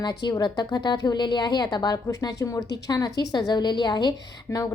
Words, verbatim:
नाची व्रतकथा ठेवलेली आहे. आता बाळकृष्णाची मूर्ती छान अशी सजवलेली आहे. नऊ